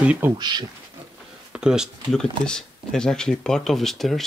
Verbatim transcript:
Oh shit. Because look at this. There's actually part of a stairs